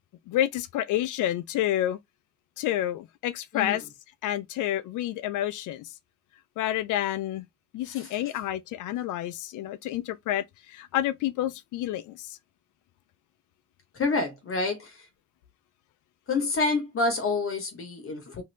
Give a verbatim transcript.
greatest creation to to Mhm. express and to read emotions rather than using A I to analyze, you know, to interpret other people's feelings. Correct, right? Consent must always be informed